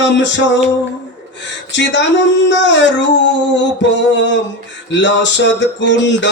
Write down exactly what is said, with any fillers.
Chidananda Rupam লসৎকুণ্ড